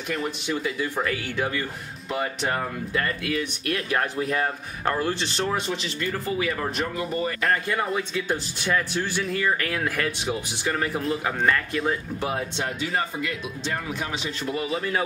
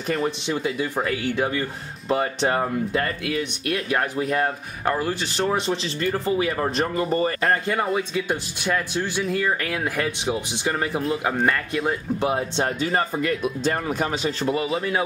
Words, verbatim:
Can't wait to see what they do for A E W. But um, that is it, guys. We have our Luchasaurus, which is beautiful. We have our Jungle Boy. And I cannot wait to get those tattoos in here and the head sculpts. It's going to make them look immaculate. But uh, do not forget, down in the comment section below, let me know